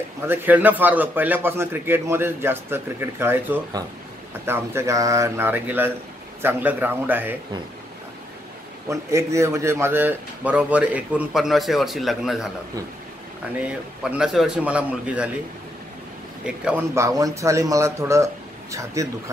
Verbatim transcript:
माझं खेळणं फार होतं, पहिल्यापासून क्रिकेटमध्ये जास्त क्रिकेट खेळायचो. आता आमच्या नारंगीला चांगलं ग्राउंड आहे, पण एक म्हणजे माझं बरोबर एकोणपन्नासव्या वर्षी लग्न झालं आणि पन्नासव्या वर्षी मला मुलगी झाली. एकावन्न बावन्न साली मला थोडं छातीत दुखा